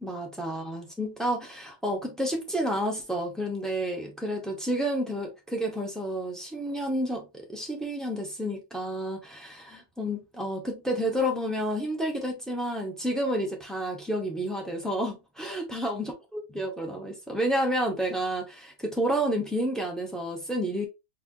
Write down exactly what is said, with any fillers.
맞아. 진짜 어 그때 쉽진 않았어. 그런데 그래도 지금 더 그게 벌써 십 년 전 십일 년 됐으니까 음 어 그때 되돌아보면 힘들기도 했지만 지금은 이제 다 기억이 미화돼서 다 엄청 좋은 기억으로 남아 있어. 왜냐하면 내가 그 돌아오는 비행기 안에서 쓴 일이기